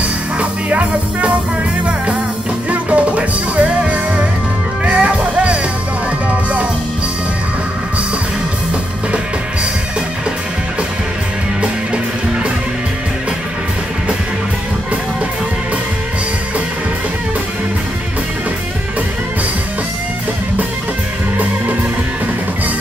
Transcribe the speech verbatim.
I'll be out of spirit, baby. You gon' wish you had never had, no, no, no.